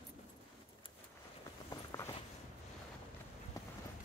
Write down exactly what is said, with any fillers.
(no speech)